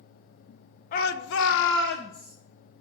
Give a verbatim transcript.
Advance!